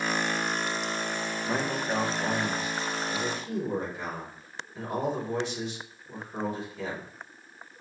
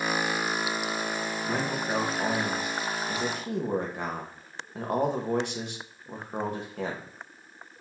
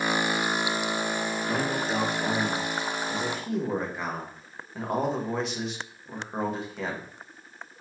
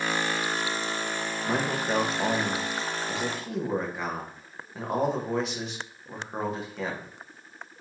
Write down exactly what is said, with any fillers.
When Mikkel falls, the whole crew were aghast, and all the voices were hurled at him.